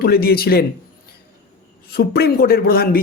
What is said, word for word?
তুলে দিয়েছিলেন সুপ্রিম কোর্টের প্রধান